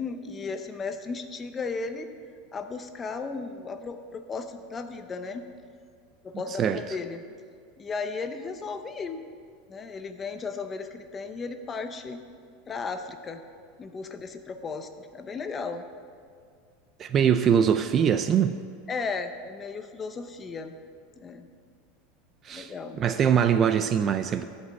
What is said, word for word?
e esse mestre instiga ele a buscar o a pro propósito da vida, né, o propósito da vida Certo. dele. E aí ele resolve ir, né, ele vende as ovelhas que ele tem e ele parte para a África em busca desse propósito. É bem legal. É meio filosofia, assim? É, é meio filosofia. É, legal. Mas tem uma linguagem, assim, mais